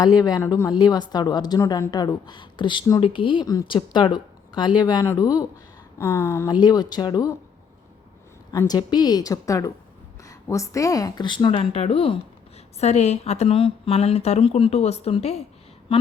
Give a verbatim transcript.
కాల్యవ్యానుడు మళ్ళీ వస్తాడు. అర్జునుడు అంటాడు కృష్ణుడికి చెప్తాడు, కాల్యవ్యానుడు మళ్ళీ వచ్చాడు అని చెప్పి చెప్తాడు. వస్తే కృష్ణుడు అంటాడు, సరే అతను మనల్ని తరుముకుంటూ వస్తుంటే